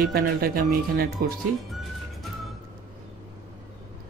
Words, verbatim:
এই প্যানেলটাকে আমি এখানে অ্যাড করছি।